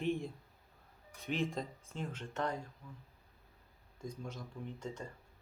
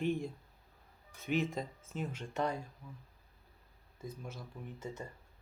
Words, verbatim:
Гріє, світе, сніг вже тає. Десь можна помітити